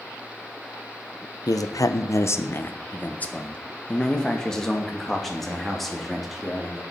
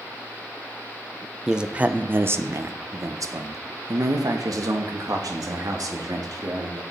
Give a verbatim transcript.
He is a patent medicine man, he then explained. He manufactures his own concoctions in a house he has rented here.